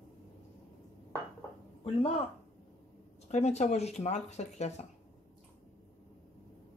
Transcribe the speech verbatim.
والماء تقريبا تا هو جوج المعالق حتى ثلاثه.